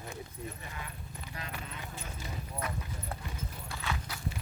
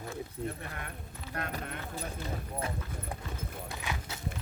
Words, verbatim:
เดี๋ยวไปหาตามหาคนละจังหวัด